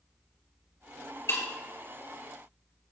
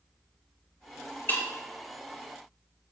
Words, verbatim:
(no speech)